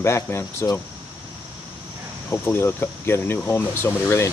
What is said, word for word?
back, man. So hopefully it'll get a new home that somebody really enjoys.